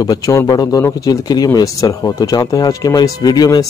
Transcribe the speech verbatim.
तो बच्चों और बड़ों दोनों की जिल्द के लिए मैसर हो। तो जानते हैं आज की हमारी इस वीडियो में